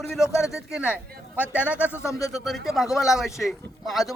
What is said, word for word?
पूर्वी लोक येतात की नाही, पण त्यांना कसं समजायचं तरी ते भागवा लावायचे.